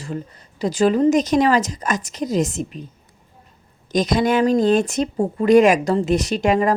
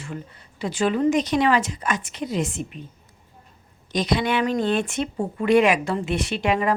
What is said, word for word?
ঝোল। তো চলুন দেখে নেওয়া যাক আজকের রেসিপি। এখানে আমি নিয়েছি পুকুরের একদম দেশি ট্যাংরা